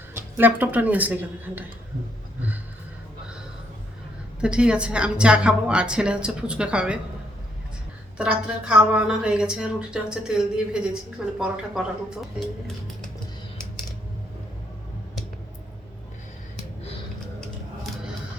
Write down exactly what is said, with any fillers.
ল্যাপটপটা নিয়ে আসলে কেন এখানটায়? তো ঠিক আছে, আমি চা খাবো আর ছেলে হচ্ছে ফুচকা খাবে। তো রাত্রে খাওয়া বানানো হয়ে গেছে। রুটিটা হচ্ছে তেল দিয়ে ভেজেছি, মানে পরোটা করার মতো।